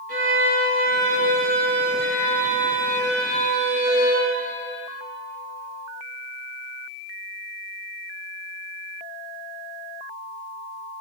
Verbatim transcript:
(no speech)